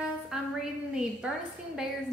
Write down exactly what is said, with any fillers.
I'm reading the Bernstein Bears